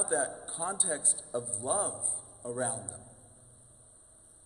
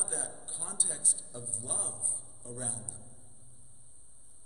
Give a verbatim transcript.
that context of love around them.